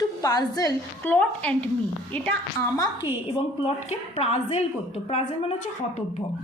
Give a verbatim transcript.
Two puzzle clot and me, এটা আমাকে এবং ক্লটকে পাজল করতো। পাজল মানে হচ্ছে হতভম্ব।